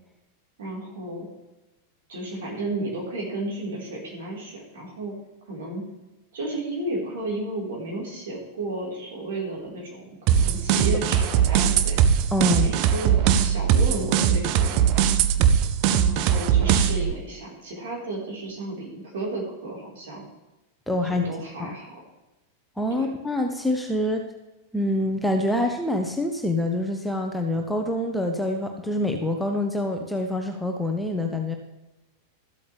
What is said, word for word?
然后就是反正你都可以根据你的水平来选。然后可能就是英语课，因为我没有写过所谓的那种可能企业式的 essay，写嗯。一个小论文那种的，然后就适应了一下。其他的就是像理科的课，好像都还挺就都还好。好。哦，对。那其实，嗯，感觉还是蛮新奇的，就是像感觉高中的教育方，就是美国高中教教育方式和国内的感觉。